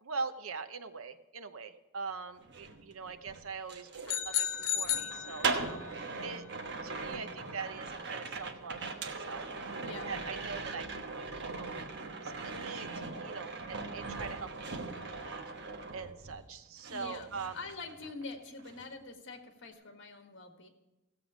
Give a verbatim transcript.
Well, yeah, in a way, in a way. Um, y you know, I guess I always put others before me, so it to me, I think that is a kind of self-love in itself, is Yeah. that I know that I can come home and eat, you know, and and try to help people and such. So, Yeah, um I, like, do knit too, but not at the sacrifice for my own well-being.